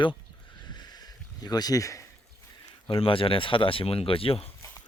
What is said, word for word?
이것이 얼마 전에 사다 심은 거지요.